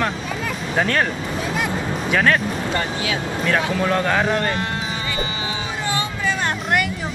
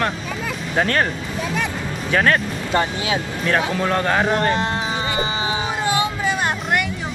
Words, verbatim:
Daniel. Janet. Daniel. Mira cómo lo agarra, ve.